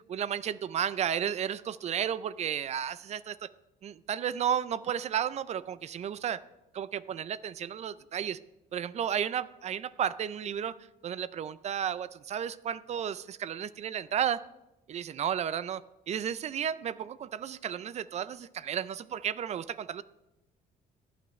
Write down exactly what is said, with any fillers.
una mancha en tu manga, eres, eres costurero porque haces esto, esto. Tal vez no, no por ese lado, no, pero como que sí me gusta como que ponerle atención a los detalles. Por ejemplo, hay una, hay una parte en un libro donde le pregunta a Watson, ¿sabes cuántos escalones tiene la entrada? Y le dice, no, la verdad no. Y desde ese día me pongo a contar los escalones de todas las escaleras, no sé por qué, pero me gusta contarlos.